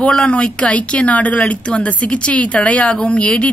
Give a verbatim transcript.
Ebola நோய்க்கு ஐக்கிய நாடுகள் அளித்து வந்த சிகிச்சையை தடையாகவும் ஏடி